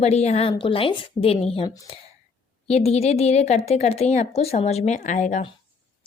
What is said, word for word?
बड़ी यहाँ हमको लाइंस देनी है। ये धीरे धीरे करते करते ही आपको समझ में आएगा।